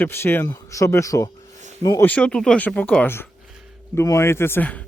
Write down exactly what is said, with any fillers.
шипшин, що би що. Ну, ось тут ще покажу. Думаєте, це